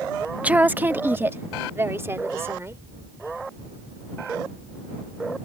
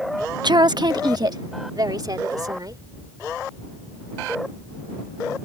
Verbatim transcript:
Charles can't eat it. Very sad little sign.